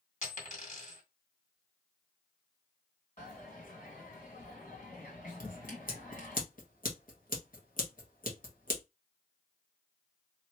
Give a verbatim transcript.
(no speech)